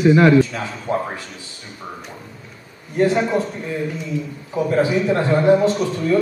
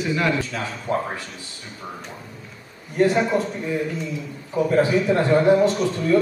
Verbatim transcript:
escenario. International cooperation is super important. Y esa eh, y cooperación internacional la hemos construido